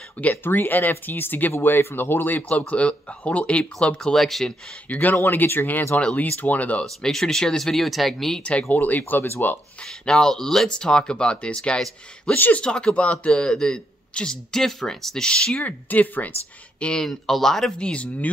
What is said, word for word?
We get three N F Ts to give away from the Hodl Ape Club, Hodl Ape Club collection. You're going to want to get your hands on at least one of those. Make sure to share this video, tag me, tag Hodl Ape Club as well. Now, let's talk about this, guys. Let's just talk about the, the just difference, the sheer difference in a lot of these new